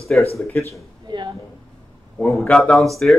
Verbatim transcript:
Stairs to the kitchen. Yeah. When we got downstairs.